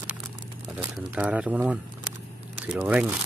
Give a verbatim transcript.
Ada tentara teman-teman, si loreng.